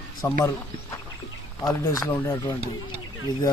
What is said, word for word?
summer హాలిడేస్లో ఉండేటువంటి విద్యార్థులు